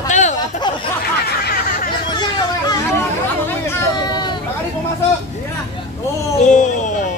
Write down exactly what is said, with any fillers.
Tarik mau masuk. Oh.